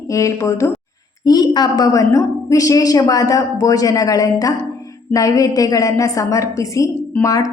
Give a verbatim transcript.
ಹೇಳ್ಬೋದು. ಈ ಹಬ್ಬವನ್ನು ವಿಶೇಷವಾದ ಭೋಜನಗಳಿಂದ ನೈವೇದ್ಯಗಳನ್ನು ಸಮರ್ಪಿಸಿ ಮಾಡ್ತಾರೆ.